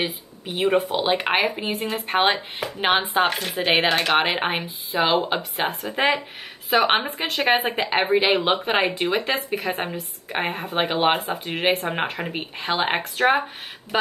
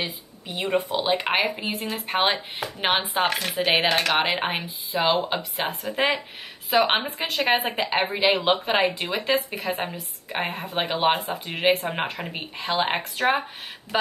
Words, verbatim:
is beautiful. Like, I have been using this palette nonstop since the day that I got it. I am so obsessed with it. So I'm just gonna show you guys like the everyday look that I do with this, because I'm just, I have like a lot of stuff to do today, so I'm not trying to be hella extra. But